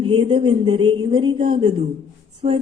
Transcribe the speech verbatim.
ಭೇದವೆಂದರೆ ಇವರಿಗಾಗದು. ಸ್ವ